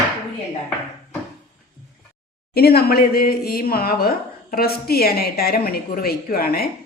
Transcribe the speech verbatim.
പൂരി ഉണ്ടാക്കാം. ഇനി നമ്മളിത് ഈ മാവ് റെസ്റ്റ് ചെയ്യാനായിട്ട് അരമണിക്കൂർ വയ്ക്കുവാണ്.